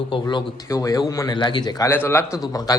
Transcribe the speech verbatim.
ટૂંકો વ્લોગ થયો હોય એવું મને લાગી જાય. કાલે તો લાગતું હતું પણ